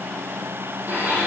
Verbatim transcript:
(no speech)